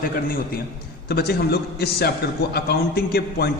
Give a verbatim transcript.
करनी होती हैं। तो बच्चे हम लोग इस चैप्टर को अकाउंटिंग के पॉइंट